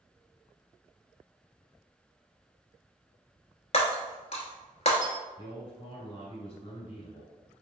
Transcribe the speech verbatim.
The old car lobby was unbeatable.